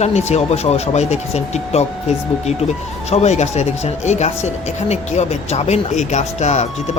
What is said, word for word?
তার নিচে অবশ্য সবাই দেখেছেন টিকটক, ফেসবুক, ইউটিউবে সবাই গাছটা দেখেছেন। এই গাছের এখানে কীভাবে যাবেন, এই গাছটা যেতে